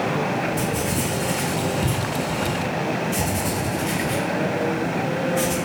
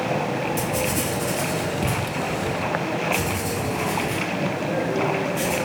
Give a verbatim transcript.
(no speech)